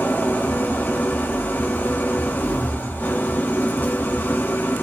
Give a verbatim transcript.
(no speech)